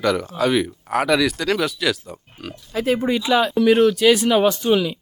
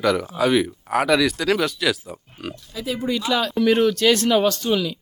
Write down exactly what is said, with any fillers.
అవి ఆర్డర్ ఇస్తేనే బెస్ట్ చేస్తాం. అయితే ఇప్పుడు ఇట్లా మీరు చేసిన వస్తువుల్ని